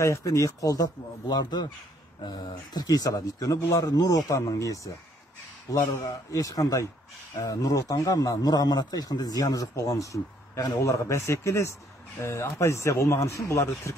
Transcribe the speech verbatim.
аяқпен екі қолдап бұларды тіркей салады. Өйткені бұлар Нұр Отанның несі. Бұлар ешқандай Нұр Отанға, Нұр Аманатқа ешқандай зияны жоқ болған үшін, яғни оларға бәсекелес оппозиция болмаған үшін бұларды тіркей